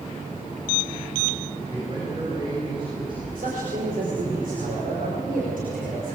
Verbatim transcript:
Such things as these, however, are mere details.